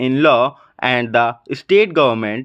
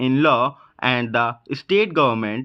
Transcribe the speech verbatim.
in law and the state government